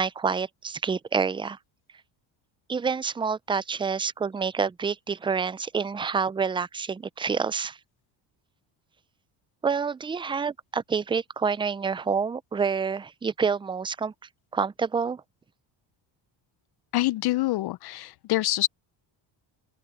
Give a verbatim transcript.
my quiet escape area. Even small touches could make a big difference in how relaxing it feels. Well, do you have a favorite corner in your home where you feel most com- comfortable? I do. There's a